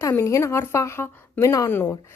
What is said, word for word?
من هنا هرفعها من على النار.